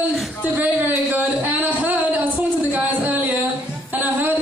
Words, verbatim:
They're very, very good. And I heard, I was talking to the guys earlier, and I heard